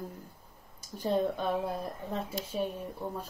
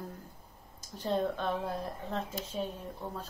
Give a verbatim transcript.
So I'll uh, have to show you all my